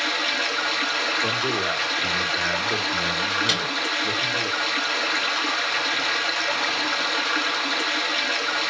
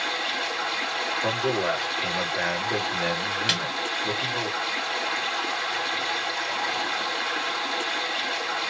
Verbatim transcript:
Gondola in a band of young women looking over.